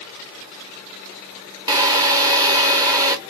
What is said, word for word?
(no speech)